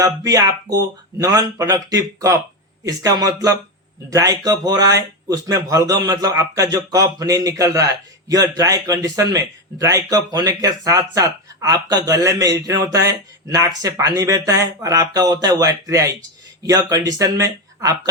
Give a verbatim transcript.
तब भी आपको नॉन प्रोडक्टिव कफ, इसका मतलब ड्राई कफ हो रहा है, उसमें बलगम मतलब आपका जो कफ नहीं निकल रहा है, यह ड्राई कंडीशन में ड्राई कफ होने के साथ साथ आपका गले में इरिटेशन होता है, नाक से पानी बहता है और आपका होता है वाइट आई। यह कंडीशन में आपका